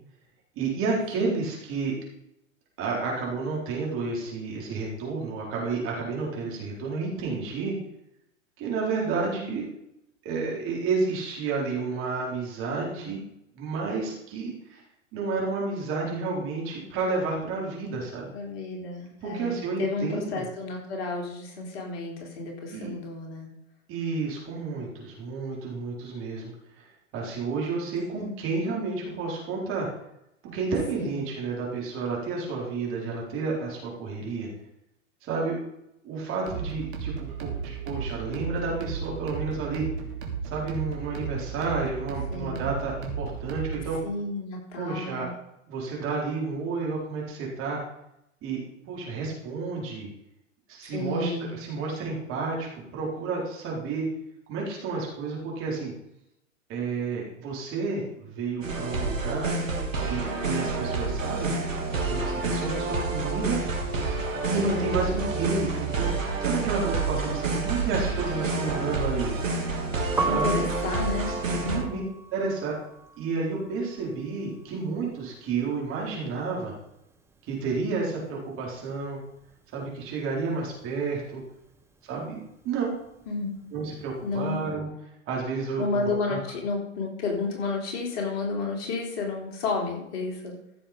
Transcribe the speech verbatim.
E e aqueles que a acabou não tendo esse esse retorno, acabei acabei não tendo esse retorno, eu entendi que na verdade, eh, e existia ali uma amizade, mas que não era uma amizade realmente pra levar pra vida, sabe. Pra vida. Porque É, assim, eu teve um entendo processo natural de distanciamento, assim, depois que você E mudou, né. isso, com muitos, muitos, muitos mesmo. Assim, hoje eu sei com quem realmente eu posso contar, porque Sim. independente, né, da pessoa ela ter a sua vida, de ela ter a sua correria, sabe, o fato de tipo, po poxa, lembra da pessoa pelo menos ali, sabe, num num aniversário, numa numa Sim. data importante ou então, Sim, poxa, Natal. você dá ali um "oi, ó, como é que você tá?" E, poxa, responde, se mostra Sim. se mostra empático, procura saber como é que estão as coisas, porque assim, eh, você veio pra um lugar e e as pessoas sabem que você tem só sua família e não tem mais ninguém. Então, sabe aquela preocupação assim, como que as coisas estão andando ali, sabe, Interessar, né. sem me interessar. E aí eu percebi que muitos que eu imaginava que teria essa preocupação, sabe, que chegaria mais perto, sabe, não, Hum. não se Não preocuparam, às vezes eu não eu manda uma colocava noti não não pergunta uma notícia, não manda uma notícia, não some, é isso?